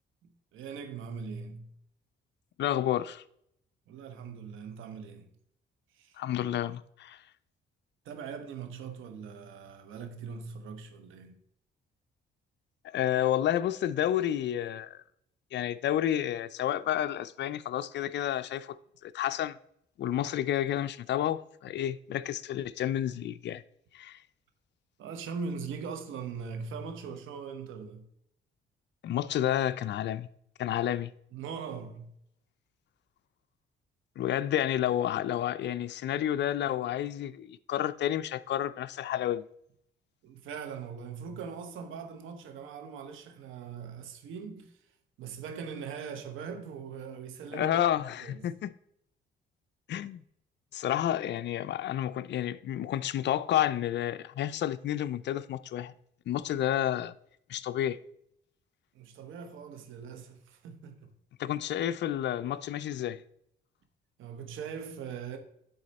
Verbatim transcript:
ايه يا نجم عامل ايه؟ إيه الأخبار؟ والله الحمد لله، انت عامل ايه؟ الحمد لله. تابع يا ابني ماتشات ولا بقالك كتير ما تتفرجش ولا ايه؟ أه والله بص الدوري أه يعني الدوري أه سواء بقى الأسباني خلاص كده كده شايفه اتحسم، والمصري كده كده مش متابعه، فإيه مركز في الشامبيونز ليج يعني. اه الشامبيونز ليج اصلا كفايه ماتش برشلونه وانتر ده. الماتش ده كان عالمي، كان عالمي نار. بجد. يعني لو لو يعني السيناريو ده لو عايز يتكرر تاني مش هيتكرر بنفس الحلاوة دي. فعلا والله المفروض كانوا اصلا بعد الماتش يا جماعه قالوا معلش احنا اسفين، بس ده كان النهايه يا شباب ويسلموا بعض اه الكاس. الصراحة يعني أنا ما كنت يعني ما كنتش متوقع إن هيحصل اتنين ريمونتادا في ماتش واحد. الماتش ده مش طبيعي. مش طبيعي خالص للاسف. انت كنت شايف الماتش ماشي ازاي؟ انا كنت شايف